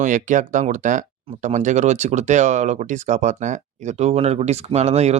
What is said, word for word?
எக்கியாக்கு தான் கொடுத்தேன். முட்டை மஞ்சள் கரு வச்சு கொடுத்தே அவ்வளோ குட்டீஸ் காப்பாற்றினேன். இது டூ ஹண்ட்ரட் குட்டீஸ்க்கு மேலே தான் இரு